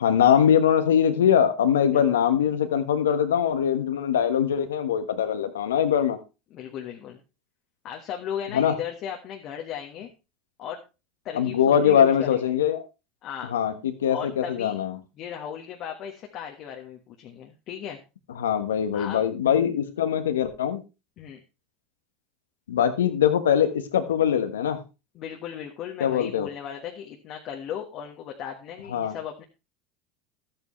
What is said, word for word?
हाँ, नाम भी उन्होंने सही लिख लिया। अब मैं एक बार बिल्कुल नाम भी उनसे कंफर्म कर देता हूँ, और ये जो उन्होंने डायलॉग जो लिखे हैं वो भी पता कर लेता हूँ ना एक बार मैं। बिल्कुल बिल्कुल। आप सब लोग है ना है ना। इधर से अपने घर जाएंगे और अब तरकीब गोवा के सोचनी बारे यूज में करेंगे। सोचेंगे। हाँ। हाँ, कि कैसे और कैसे तभी जाना है। ये राहुल के पापा इससे कार के बारे में भी पूछेंगे, ठीक है। हाँ भाई भाई आप। भाई भाई, इसका मैं क्या कह रहा हूँ। हम्म। बाकी देखो, पहले इसका अप्रूवल ले लेते हैं ना। बिल्कुल बिल्कुल, मैं क्या वही बोलते हो। बोलने वाला था कि इतना कर लो और उनको बता देना कि ये सब हाँ, अपने